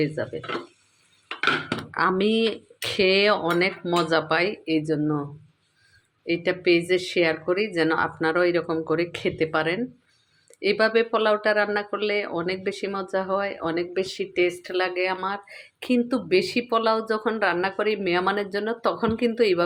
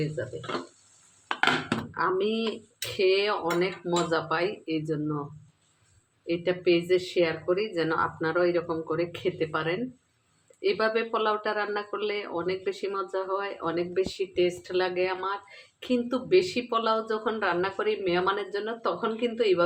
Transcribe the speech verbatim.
হয়ে যাবে। আমি খেয়ে অনেক মজা পাই, এই জন্য এটা পেজে শেয়ার করি যেন আপনারাও এরকম করে খেতে পারেন। এভাবে পোলাওটা রান্না করলে অনেক বেশি মজা হয়, অনেক বেশি টেস্ট লাগে আমার। কিন্তু বেশি পোলাও যখন রান্না করি মেহমানের জন্য তখন কিন্তু এইভাবে